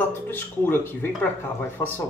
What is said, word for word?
Tá tudo escuro aqui, vem pra cá, vai, faça